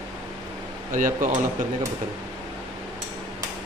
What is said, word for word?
और ये आपका ऑन ऑफ करने का बटन।